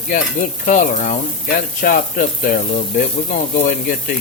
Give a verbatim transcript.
Got good color on it. Got it chopped up there a little bit. We're going to go ahead and get these